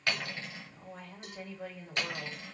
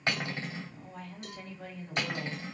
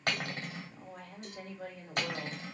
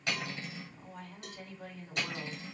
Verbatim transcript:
Oh, I haven't to anybody in the world.